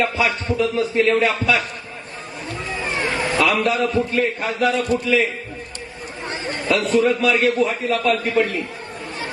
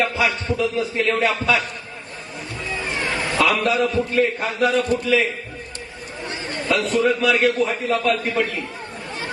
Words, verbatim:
Fast फुटत नसतील एवढ्या फास्ट आमदार फुटले, खासदार फुटले आणि सुरत मार्गे गुवाहाटीला पालखी पडली.